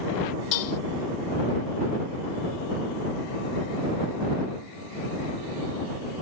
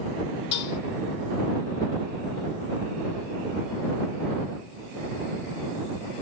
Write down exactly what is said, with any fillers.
(no speech)